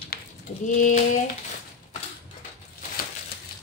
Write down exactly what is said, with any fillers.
Jadi